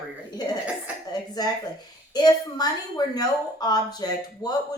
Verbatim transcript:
Yes, exactly. If money were no object, what would